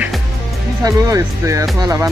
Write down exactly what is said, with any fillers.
Un saludo este, a toda la banda.